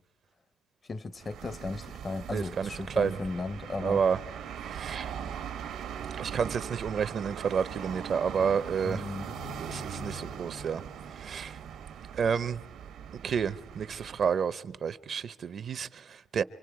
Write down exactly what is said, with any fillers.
vierundvierzig Hektar ist gar nicht so klein. Also nee, ist gar nicht so klein für ein Land, aber, aber ich kann es jetzt nicht umrechnen in Quadratkilometer, aber äh, mhm. es ist nicht so groß, ja. Ähm, okay, nächste Frage aus dem Bereich Geschichte. Wie hieß der